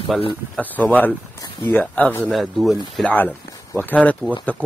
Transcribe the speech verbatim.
بل الصومال هي أغنى دول في العالم، وكانت وتكون